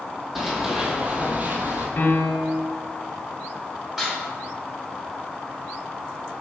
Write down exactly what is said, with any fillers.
(no speech)